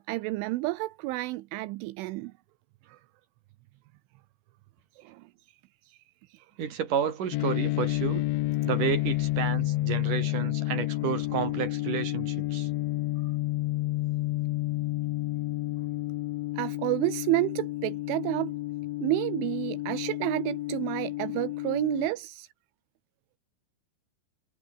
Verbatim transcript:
I remember her crying at the end. It's a powerful story for sure, the way it spans generations and explores complex relationships. I've always meant to pick that up. Maybe I should add it to my ever growing list.